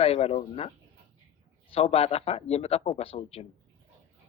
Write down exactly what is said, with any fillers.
አይበለውና ሰው ባጠፋ የምጠፋው በሰው እጅ ነው።